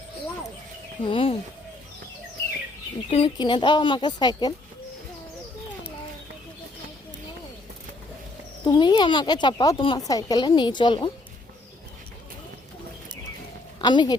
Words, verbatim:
হুম, তুমি কিনে দাও আমাকে সাইকেল। তুমি আমাকে চাপাও তোমার সাইকেলে নিয়ে চলো, আমি হেঁটে